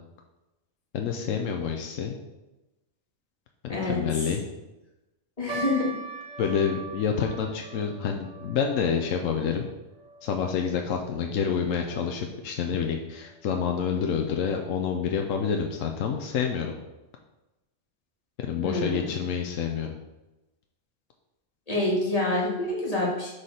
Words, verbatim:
Ben de sevmiyorum o hissi. Hani tembelliği. Evet. Böyle yataktan çıkmıyor. Hani ben de şey yapabilirim. Sabah sekizde kalktığımda geri uyumaya çalışıp işte ne bileyim zamanı öldüre öldüre on on bir yapabilirim zaten ama sevmiyorum. Yani boşa Hmm. geçirmeyi sevmiyorum. E, yani ne güzel bir şey.